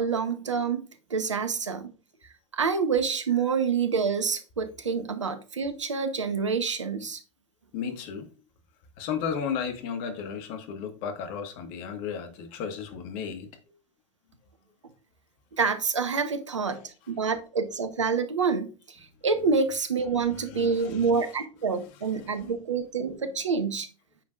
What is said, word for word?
long term disaster. I wish more leaders would think about future generations. Me too. I sometimes wonder if younger generations will look back at us and be angry at the choices we made. That's a heavy thought, but it's a valid one. It makes me want to be more active in advocating for change.